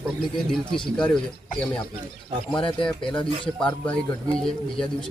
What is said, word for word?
પબ્લિકે દિલથી સ્વીકાર્યો છે એ અમે આપીએ. અમારા ત્યાં પહેલા દિવસે પાર્થભાઈ ગઢવી છે, બીજા દિવસે